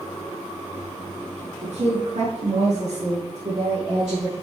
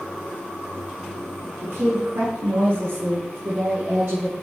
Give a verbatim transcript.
The kid crept noiselessly to the very edge of the